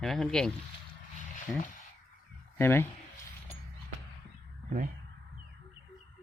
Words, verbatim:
เห็นไหมคนเก่งเห็นไหมเห็นไหมเห็นไหม